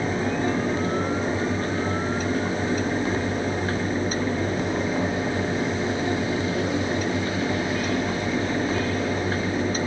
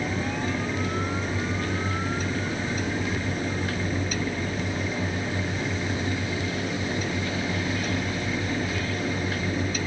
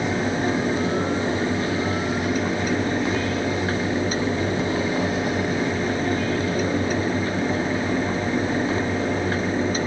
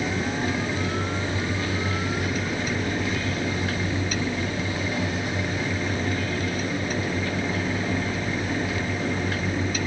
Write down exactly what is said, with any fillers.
(no speech)